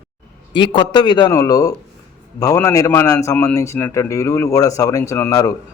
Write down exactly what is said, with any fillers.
ఈ కొత్త విధానంలో భవన నిర్మాణానికి సంబంధించినటువంటి విలువలు కూడా సవరించనున్నారు.